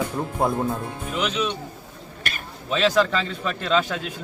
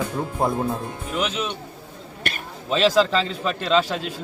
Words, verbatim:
పాల్గొన్నారు. ఈరోజు వైఎస్ఆర్ కాంగ్రెస్ పార్టీ రాష్ట్ర అధ్యక్షులు